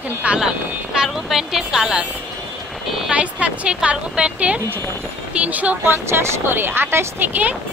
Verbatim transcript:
colour cargo প্যান্টের colour price থাকছে cargo প্যান্টের তিনশো পঞ্চাশ করে আঠাশ থেকে